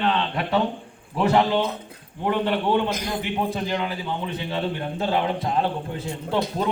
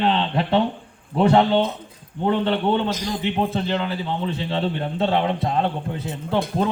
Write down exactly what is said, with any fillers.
ఘట్టం గోశాలలో మూడు వందల గోవుల మధ్యలో దీపోత్సవం చేయడం అనేది మామూలు విషయం కాదు. మీరు అందరూ రావడం చాలా గొప్ప విషయం. ఎంతో పూర్వ